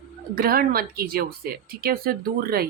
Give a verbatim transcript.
ग्रहण मत कीजिए उससे, ठीक है, उससे दूर रहिए।